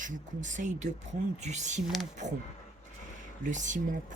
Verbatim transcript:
Je vous conseille de prendre du ciment Pron. Le ciment